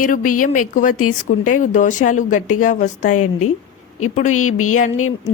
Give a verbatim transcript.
మీరు బియ్యం ఎక్కువ తీసుకుంటే దోశలు గట్టిగా వస్తాయండి. ఇప్పుడు ఈ బియ్యాన్ని